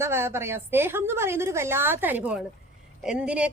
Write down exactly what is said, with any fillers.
എന്താ പറയാ, സ്നേഹം എന്ന് പറയുന്ന ഒരു വല്ലാത്ത അനുഭവമാണ്. എന്തിനെ